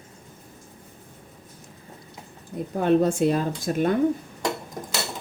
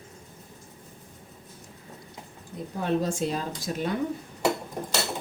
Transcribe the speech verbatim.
இப்போ அல்வா செய்ய ஆரம்பிச்சிடலாம்.